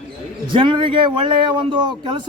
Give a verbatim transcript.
ಜನರಿಗೆ ಒಳ್ಳೆಯ ಒಂದು ಕೆಲಸ